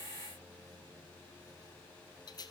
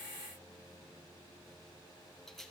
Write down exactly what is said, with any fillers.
(no speech)